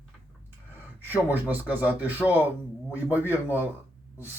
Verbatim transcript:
Що можна сказати? Що, ймовірно,